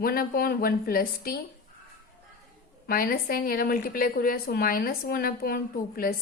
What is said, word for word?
One upon one plus T minus sign याला multiply करूया. So minus one upon two plus